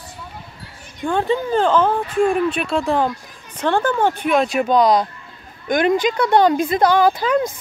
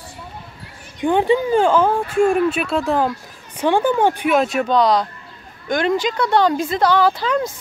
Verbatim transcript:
Gördün mü? Ağ atıyor örümcek adam. Sana da mı atıyor acaba? Örümcek adam, bize de ağ atar mısın?